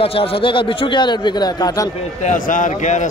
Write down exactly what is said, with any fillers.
चार सौ का बिच्छू क्या रेट बिक रहा है? काटन हजार ग्यारह